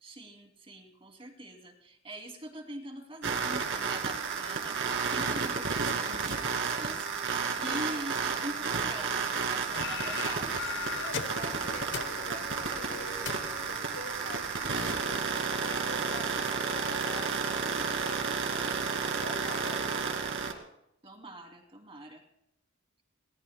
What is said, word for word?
Sim, sim, com certeza. É isso que eu tô tentando fazer com meu projeto bacana, tentando oferecer músicas e infoprodutos nessas novas aulas. É, perfeito, perfeito. E interessante que você é, trabalha com música, né? Espero que você consiga trabalhar com isso. Tomara, tomara.